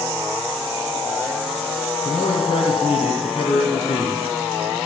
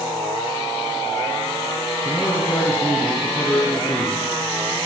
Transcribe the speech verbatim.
The motor car is needed to put it in the boot.